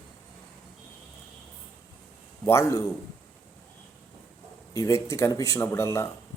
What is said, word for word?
వాళ్ళు ఈ వ్యక్తి కనిపించినప్పుడల్లా